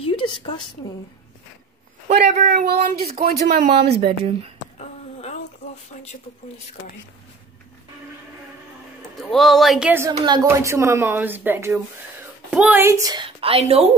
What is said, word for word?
You disgust me. Whatever, well, I'm just going to my mom's bedroom. Uh, I'll go find your poop on the sky. Well, I guess I'm not going to my mom's bedroom. But I know